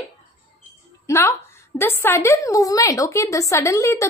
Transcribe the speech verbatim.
Now the sudden movement, okay, the suddenly the